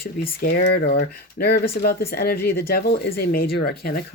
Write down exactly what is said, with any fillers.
should be scared or nervous about this energy. The Devil is a major arcana card.